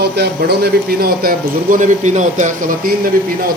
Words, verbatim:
होता है, बड़ों ने भी पीना होता है, बुजुर्गों ने भी पीना होता है, ख़वातीन ने भी पीना होता है।